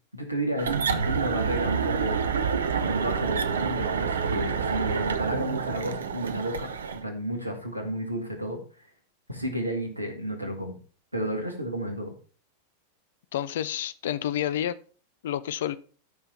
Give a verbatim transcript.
Itu tidak ada mucho azúcar, muy dulce todo, sí que ya ahí te, no te lo como. Pero el resto te como de todo. Entonces, en tu día a día, lo que suel-